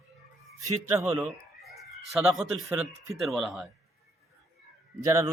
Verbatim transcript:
ফিতরা হলো সাদাকাতুল ফিতর বলা হয়, যারা